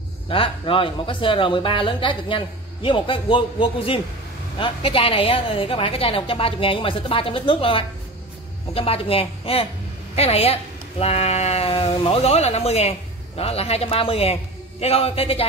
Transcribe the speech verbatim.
Đó, rồi một cái xê rờ mười ba lớn trái cực nhanh với một cái Wokujim. Đó, cái chai này á, thì các bạn cái chai này một trăm ba mươi ngàn nhưng mà xịt tới ba trăm lít nước luôn các bạn. một trăm ba mươi ngàn nha. Cái này á là mỗi gói là năm mươi ngàn. Đó là hai trăm ba mươi ngàn. Cái cái cái chai